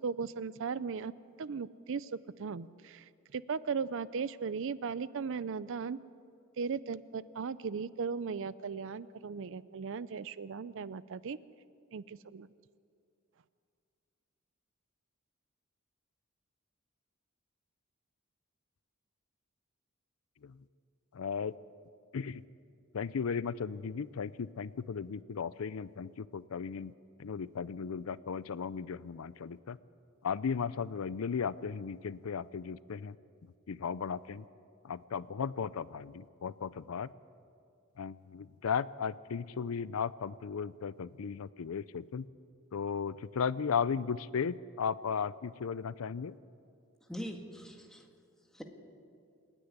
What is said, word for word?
तो वो संसार में अत्यंत मुक्ति सुख था। कृपा करो मातेश्वरी, बालिका मैं नादान तेरे दर पर आ गिरी, करो मैया कल्याण, करो मैया कल्याण। जय श्री राम, जय माता दी। Thank you so much. Uh, thank you very much, Aditi. Thank you, thank you for the beautiful offering, and thank you for coming in, you know, reciting the Durga Kavach along with your Hanuman Chalisa. आप भी हमारे साथ regularly आते हैं, weekend पे आके जुड़ते हैं, भक्ति भाव बढ़ाते हैं। आपका बहुत बहुत आभार जी, बहुत बहुत आभार। And with that, I think so we now come towards the conclusion of today's session. So, Chitra ji, are we in good space? आप आरती सेवा देना चाहेंगे? जी।